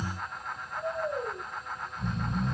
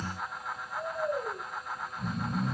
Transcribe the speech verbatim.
(no speech)